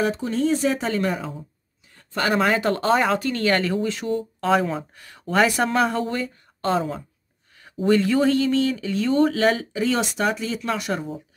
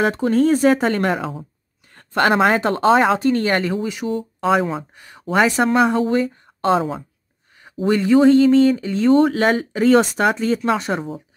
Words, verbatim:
تكون هي ذاتها اللي مارقة. فأنا معناتها الآي عطيني إياه اللي هو شو؟ آي واحد، وهي سماها هو آر واحد، واليو هي مين؟ اليو للريوستات اللي هي اثناشر فولت.